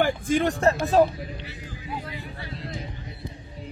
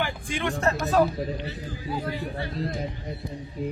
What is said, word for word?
Zero start, pasok.